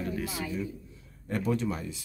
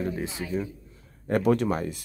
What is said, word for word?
desse, viu? É bom demais.